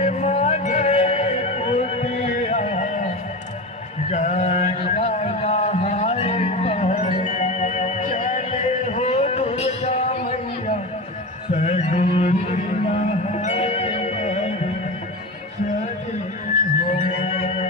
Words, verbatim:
सगुन